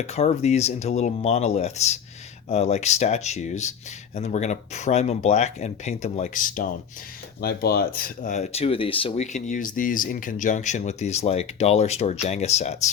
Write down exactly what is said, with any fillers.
carve these into little monoliths, uh, like statues, and then we're going to prime them black and paint them like stone. And I bought uh, two of these, so we can use these in conjunction with these like dollar store Jenga sets.